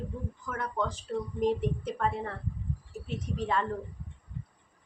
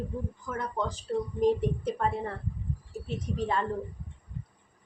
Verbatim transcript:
বুক ভরা কষ্ট, মেয়ে দেখতে পারে না পৃথিবীর আলো।